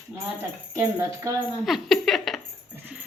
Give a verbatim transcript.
आता त्यांनाच कळणार